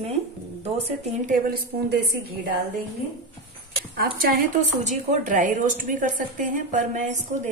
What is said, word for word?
में दो से तीन टेबल स्पून देसी घी डाल देंगे। आप चाहें तो सूजी को ड्राई रोस्ट भी कर सकते हैं, पर मैं इसको